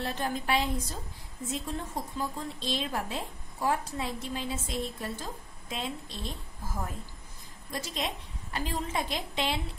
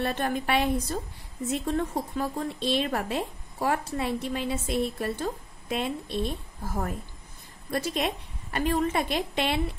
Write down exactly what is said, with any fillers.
ফৰ্মুলাটো আমি পাই আহিছো যিকোনো সূক্ষ্ম কোণ a এৰ বাবে cot ninety minus a equal to tan a হয় গতিকে আমি উল্টাকে tan